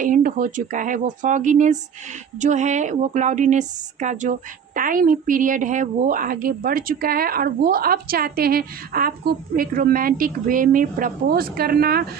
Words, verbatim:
And हो चुका है। वो फॉगीनेस जो है, वो क्लाउडीनेस का जो टाइम पीरियड है वो आगे बढ़ चुका है और वो अब चाहते हैं आपको एक रोमांटिक वे में प्रपोज करना